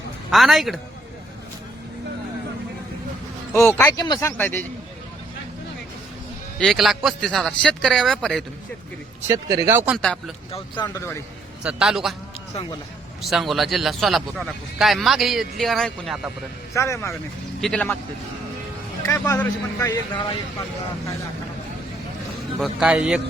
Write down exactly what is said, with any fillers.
हा ना इकडं. हो काय किंमत सांगताय त्याची? एक लाख पस्तीस हजार. शेतकरी व्यापारी आहे तुम्ही? शेतकरी. शेतकरी. गाव कोणतं आहे आपलं? गाव चांडोलीवाडी. तालुका सांगोला. सांगोला जिल्हा सोलापूर. काय मागणी आहे कोणी आतापर्यंत? चालेल मागणी. कितीला मागते? काय बाजाराची पण काय एक दहा एक पाच दहा काय. बघ काय एक